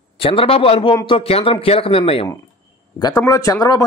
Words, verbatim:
చంద్రబాబు అనుభవంతో కేంద్రం కీలక నిర్ణయం. గతంలో చంద్రబాబు